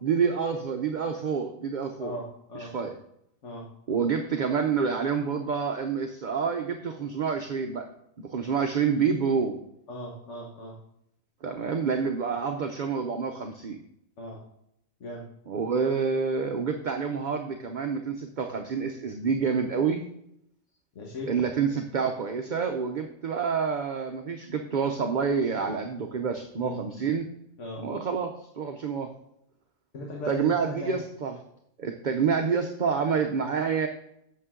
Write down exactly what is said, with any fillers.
دي دي ار دي دي ار اربعة دي دي ار اربعة اه مش اه خمسة. اه وجبت كمان عليهم برضه ام اس اي، جبت خمسمية وعشرين بقى ب خمسمية وعشرين بي برو. اه اه اه تمام، لان بقى افضل شويه من أربعمية وخمسين. اه جامد. و- وجبت عليهم هارد كمان ميتين وستة وخمسين اس اس دي جامد قوي، يا شيخ. اللاتنسي بتاعه كويسه. وجبت بقى مفيش، جبت باور سبلاي على قده كده ستمية وخمسين اه وخلاص. ستمية وخمسين واط. فكرتك بقى تجميع التجميعه دي يا يعني. اسطى، التجميعه دي يا اسطى عملت معايا